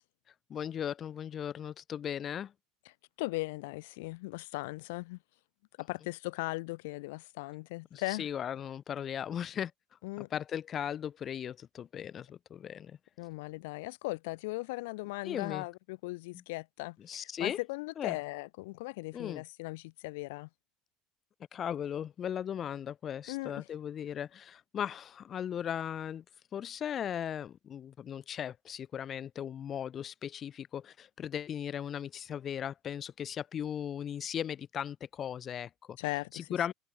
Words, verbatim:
Buongiorno, buongiorno, tutto bene? Tutto bene dai, sì, abbastanza. A parte Mh-mh. 'sto caldo che è devastante. Sì, Te? guarda, non parliamone. A Mh, parte il caldo, pure io tutto bene, tutto bene. meno male dai. Ascolta, ti volevo fare una Dimmi. domanda proprio così schietta. Ma Sì? secondo Eh, te com com'è che mh. definiresti un'amicizia vera? Eh, cavolo, bella domanda questa, Mh, devo dire. Mah, allora, forse, mhmm, non c'è sicuramente un modo specifico per definire un'amicizia vera, penso che sia più un insieme di tante cose, ecco. certo, sì, Sicuramente sì.